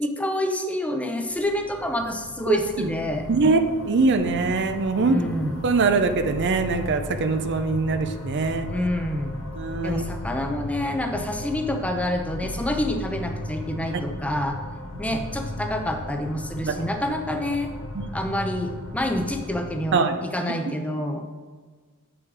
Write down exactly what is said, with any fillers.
イカ美味しいよね。スルメとかも私すごい好きで。ね、いいよね。もううほんとん。そういうのあるだけでね、なんか酒のつまみになるしね。うん。でもうん。魚もね、なんか刺身とかになるとね、その日に食べなくちゃいけないとか、ね、ちょっと高かったりもするし、なかなかね、あんまり毎日ってわけにははいかないけど、